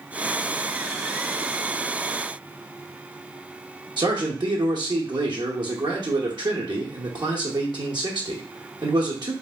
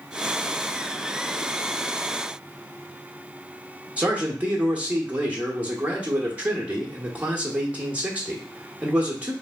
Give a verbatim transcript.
Sergeant Theodore C. Glazier was a graduate of Trinity in the class of eighteen sixty and was a two